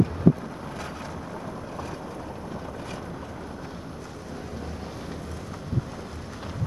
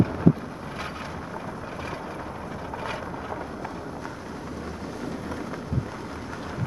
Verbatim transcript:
(no speech)